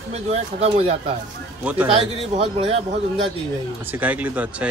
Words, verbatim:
में जो है खत्म हो जाता है। वो तो सिकाई के लिए बहुत बढ़िया, बहुत उम्दा चीज है ये। सिकाई के लिए तो अच्छा है।